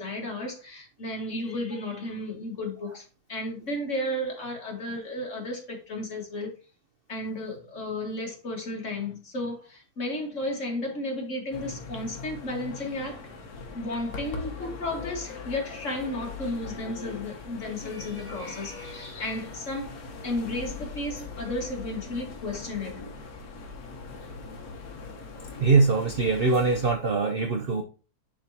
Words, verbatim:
desired hours, then you will be not having good books. And then there are other uh, other spectrums as well, and uh, uh, less personal time. So many employees end up navigating this constant balancing act, wanting to progress yet trying not to lose themselves themselves in the process. And some embrace the pace, others eventually question it. Yes, obviously everyone is not uh, able to